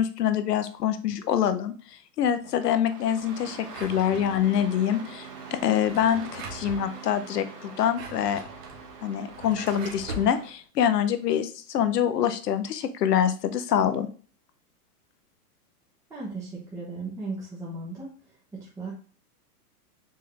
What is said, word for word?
Üstüne de biraz konuşmuş olalım. Yine de size de emekleriniz için teşekkürler. Yani ne diyeyim. Eee, ben kaçayım hatta direkt buradan ve hani konuşalım biz işimle. Bir an önce bir sonuca ulaştıralım. Teşekkürler size de sağ olun. Ben teşekkür ederim. En kısa zamanda açıklığa